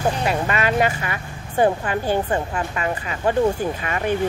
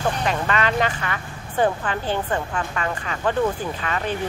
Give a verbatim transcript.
ตกแต่งบ้านนะคะเสริมความเฮงเสริมความปังค่ะก็ดูสินค้ารีวิว